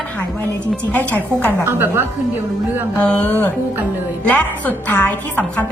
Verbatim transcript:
หายไวเลยจริงๆให้ใช้คู่กันแบบเอาแบบว่าคืนเดียวรู้เรื่องเออคู่กันเลยและสุดท้ายที่สำคัญ